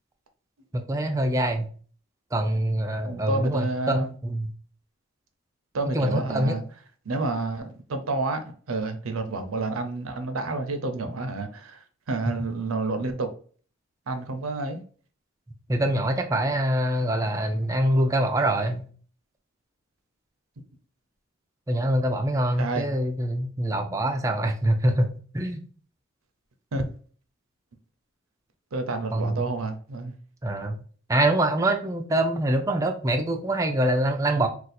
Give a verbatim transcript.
Mực tôi thấy hơi dai. Còn ờ Còn ừ, tôm thì đúng tôi rồi tôm. Ừ. tôm Nói thì chung là kiểu thích tôm nhất. hả, nếu mà tôm to á ờ, thì lột vỏ một lần ăn ăn nó đã luôn, chứ tôm nhỏ hả, hả lột, lột liên tục ăn không có ấy. Thì tôm nhỏ chắc phải à, gọi là ăn luôn cả vỏ rồi. Tôm nhỏ ăn luôn cả vỏ mới ngon chứ. Trời Lọc vỏ sao rồi. ơi, tôi toàn lột vỏ Còn tôm không à. à, à đúng rồi ông nói tôm thì lúc đó, hồi đó mẹ của tôi cũng có hay gọi là lăn, lăn bọt